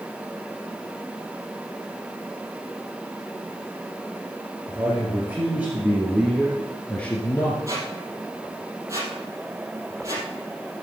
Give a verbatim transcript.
If I have refused to be a leader, I should not